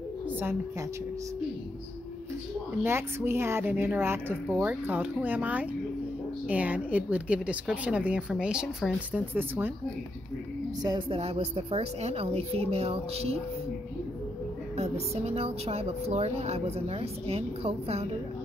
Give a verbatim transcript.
sun catchers. Next, we had an interactive board called Who Am I? And it would give a description of the information. For instance, this one says that I was the first and only female chief of the Seminole Tribe of Florida. I was a nurse and co-founder